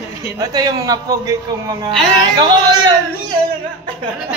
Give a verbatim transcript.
Ito yung mga pogi kong mga... Ay! Kamu yan!